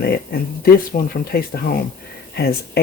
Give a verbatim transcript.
And this one from Taste of Home has